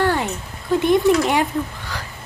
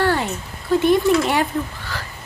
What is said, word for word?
Hi, good evening everyone.